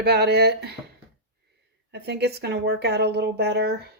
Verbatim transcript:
about it. I think it's going to work out a little better.